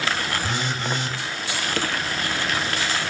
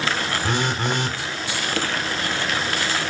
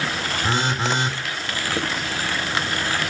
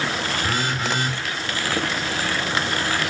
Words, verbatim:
(no speech)